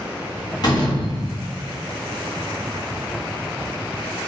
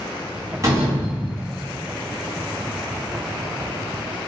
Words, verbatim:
(no speech)